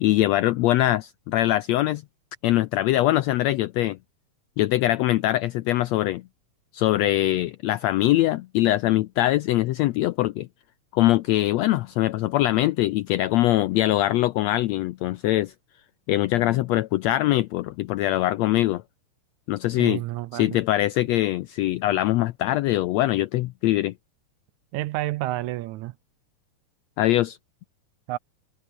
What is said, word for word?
y llevar buenas relaciones en nuestra vida. Bueno, sí, Andrés, yo te, yo te quería comentar ese tema sobre, sobre la familia y las amistades en ese sentido, porque como que, bueno, se me pasó por la mente y quería como dialogarlo con alguien. Entonces, eh, muchas gracias por escucharme y por, y por dialogar conmigo. No sé Eh, si, no, si te vale. parece que si hablamos más tarde o bueno, yo te escribiré. Epa, epa, dale de una. Adiós.